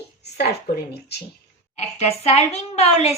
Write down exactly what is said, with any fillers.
Serve করে নিচ্ছি। একটা সার্ভিং বাউলে